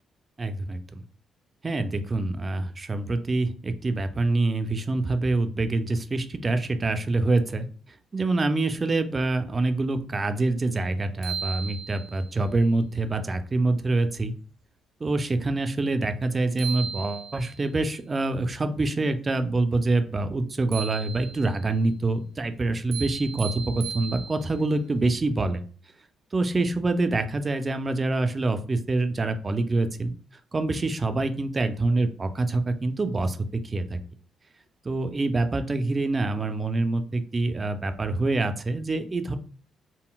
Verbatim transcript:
একদম, একদম। হ্যাঁ, দেখুন আ সম্প্রতি একটি ব্যাপার নিয়ে ভীষণভাবে উদ্বেগের যে সৃষ্টিটা সেটা আসলে হয়েছে। যেমন আমি আসলে বা অনেকগুলো কাজের যে জায়গাটা বা আমি একটা বা জবের মধ্যে বা চাকরির মধ্যে রয়েছি। তো সেখানে আসলে দেখা যায় যে আমার বস আসলে বেশ আ সব বিষয়ে একটা বলব যে বা উচ্চ গলায় বা একটু রাগান্বিত টাইপের আসলে বেশি কথোপকথন বা কথাগুলো একটু বেশিই বলে। তো সেই সুবাদে দেখা যায় যে আমরা যারা আসলে অফিসের যারা কলিগ রয়েছেন, কমবেশি সবাই কিন্তু এক ধরনের বকাঝকা কিন্তু বস হতে খেয়ে থাকি। তো এই ব্যাপারটা ঘিরেই না আমার মনের মধ্যে একটি আ ব্যাপার হয়ে আছে যে এই ধ